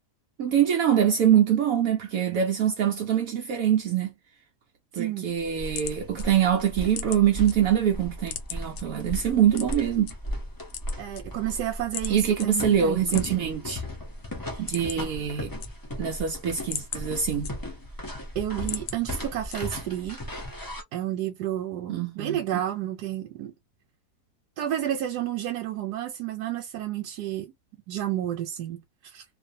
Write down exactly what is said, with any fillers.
Entendi, não, deve ser muito bom, né? Porque deve ser uns temas totalmente diferentes, né? Sim. Porque o que tá em alta aqui provavelmente não tem nada a ver com o que tá em alta lá. Deve ser muito bom mesmo. É, eu comecei a fazer E o isso que que tem você um leu tempo. recentemente de nessas pesquisas assim? Eu li Antes que o Café Esfrie. É um livro bem Uhum. legal, não tem. Talvez ele seja num gênero romance, mas não é necessariamente de amor, assim.